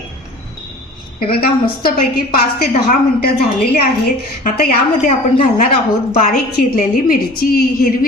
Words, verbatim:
हे बघा मस्तपैकी पाच ते दहा मिनिटं झालेली आहेत. आता यामध्ये आपण घालणार आहोत बारीक चिरलेली मिरची. हिरवी